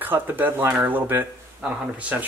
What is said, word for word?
cut the bed liner a little bit, not one hundred percent